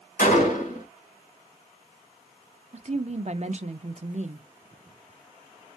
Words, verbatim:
What do you mean by mentioning him to me?